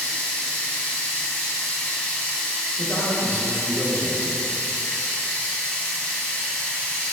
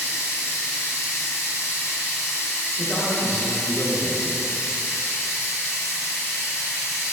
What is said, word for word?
Kita harus